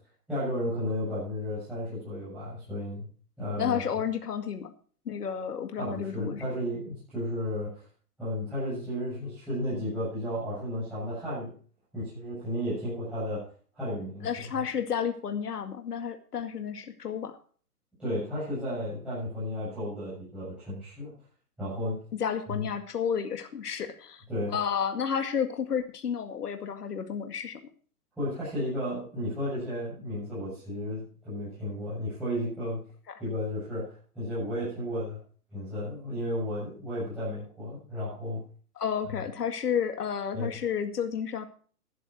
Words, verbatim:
亚洲人可能有百分之三十左右吧，所以呃，那它是 Orange County 吗？那个我不知道它这个中文它是一就是嗯，它是其实是是那几个比较耳熟能详的汉语，你其实肯定也听过它的汉语名字。那是它是加利福尼亚吗？那它但是那是州吧？对，它是在加利福尼亚州的一个城市，然后加利福尼亚州的一个城市。对啊、呃，那它是 Cupertino 吗？我也不知道它这个中文是什么。不，它是一个你说的这些名字我其实都没有听过。你说一个一个就是那些我也听过的名字，因为我我也不在美国，然后。Oh, OK，它是呃，它是旧金山。